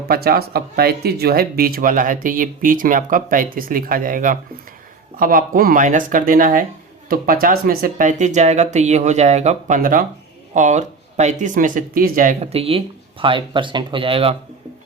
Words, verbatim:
पचास। अब पैंतीस जो है बीच वाला है तो ये बीच में आपका पैंतीस लिखा जाएगा। अब आपको माइनस कर देना है तो पचास में से पैंतीस जाएगा तो ये हो जाएगा पंद्रह और पैंतीस में से तीस जाएगा तो ये फाइव परसेंट हो जाएगा।